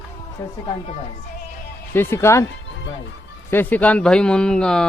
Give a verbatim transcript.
शशिकांत भाई शशिकांत भाई शशिकांत भाई म्हणून